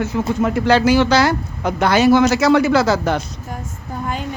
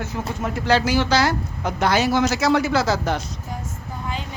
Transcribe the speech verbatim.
इसमें कुछ मल्टीप्लाइड नहीं होता है। और दहाई अंक में तो क्या मल्टीप्लाई होता है? दस। दस दहाई में